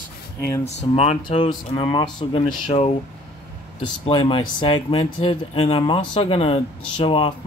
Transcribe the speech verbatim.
and some Montos, and I'm also going to show display my segmented, and I'm also going to show off